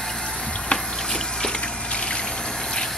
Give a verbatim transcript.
(no speech)